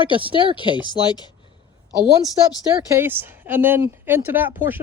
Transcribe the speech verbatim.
like a staircase, like a one-step staircase, and then into that portion